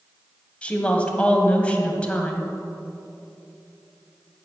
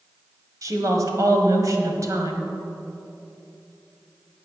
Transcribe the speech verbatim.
She lost all notion of time.